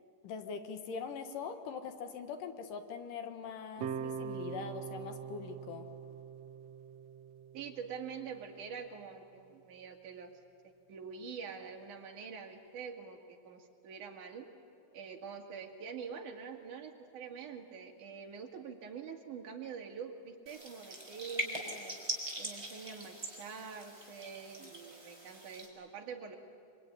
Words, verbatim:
Desde que hicieron eso, como que hasta siento que empezó a tener más visibilidad, o sea, más público. Sí, totalmente, porque era como medio que los excluía de alguna manera, ¿viste? Como que como si estuviera mal, eh, cómo se vestían, y bueno, no, no necesariamente. Eh, me gusta porque también le hacen un cambio de look, ¿viste? Como de pelo, les, les enseñan a maquillarse, y me encanta eso. Aparte por